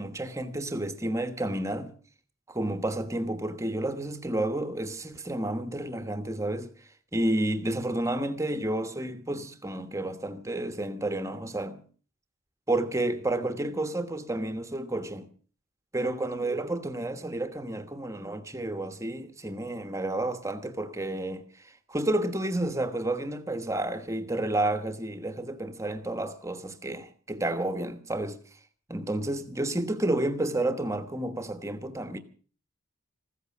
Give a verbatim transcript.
Mucha gente subestima el caminar como pasatiempo, porque yo las veces que lo hago es extremadamente relajante, ¿sabes? Y desafortunadamente yo soy pues como que bastante sedentario, ¿no? O sea, porque para cualquier cosa pues también uso el coche. Pero cuando me doy la oportunidad de salir a caminar como en la noche o así, sí me, me agrada bastante porque justo lo que tú dices, o sea, pues vas viendo el paisaje y te relajas y dejas de pensar en todas las cosas que, que te agobian, ¿sabes? Entonces yo siento que lo voy a empezar a tomar como pasatiempo también.